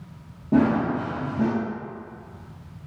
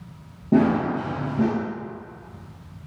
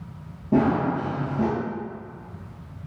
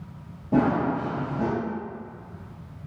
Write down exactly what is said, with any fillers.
(no speech)